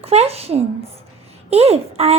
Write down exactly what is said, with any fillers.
questions. If I